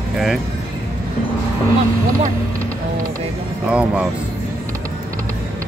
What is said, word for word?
Okay. Come on, one more. Oh, okay. Almost.